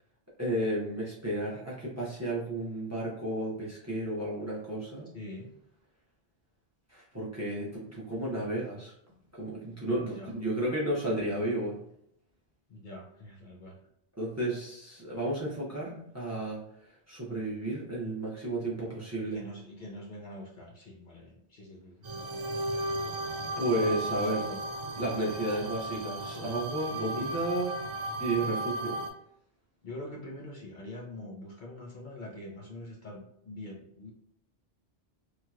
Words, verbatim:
em, esperar a que pase algún barco pesquero o alguna cosa, Sí, porque tú, tú cómo navegas. Como- tú no- tú- ya, yo creo que no saldría vivo. ya, tal cual. Entonces, vamos a enfocar a sobrevivir el máximo tiempo Y que posible. nos, y que nos vengan a buscar. Sí, vale, bien. Sí, sí, sí. Pues a ver, las necesidades básicas, agua, comida y refugio. Yo creo que primero sí, haría como buscar una zona en la que más o menos estar bien.